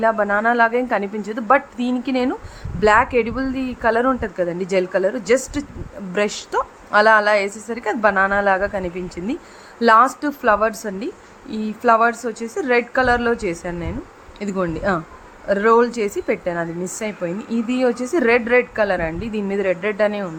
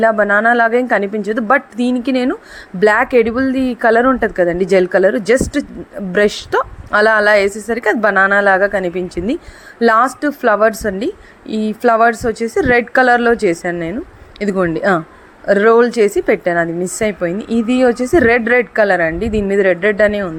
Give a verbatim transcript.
ఇలా బనానా లాగా ఏం కనిపించదు. బట్ దీనికి నేను బ్లాక్ ఎడిబుల్ది కలర్ ఉంటుంది కదండి, జెల్ కలర్, జస్ట్ బ్రష్తో అలా అలా వేసేసరికి అది బనానా లాగా కనిపించింది. లాస్ట్ ఫ్లవర్స్ అండి. ఈ ఫ్లవర్స్ వచ్చేసి రెడ్ కలర్లో చేశాను నేను. ఇదిగోండి రోల్ చేసి పెట్టాను, అది మిస్ అయిపోయింది. ఇది వచ్చేసి రెడ్ రెడ్ కలర్ అండి, దీని మీద రెడ్ రెడ్ అనే ఉంది.